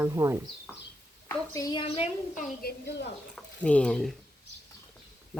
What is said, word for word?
างห่อนปกติยามแรกมึงต้องเย็นตลอดแม่นบ